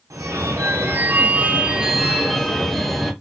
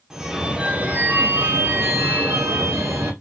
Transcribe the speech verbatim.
(no speech)